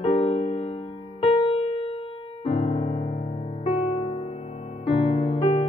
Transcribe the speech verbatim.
(no speech)